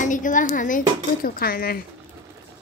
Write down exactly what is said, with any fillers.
खाने के बाद हमें कुछ खाना है।